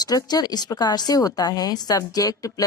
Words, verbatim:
structure इस प्रकार से होता है, सब्जेक्ट प्लस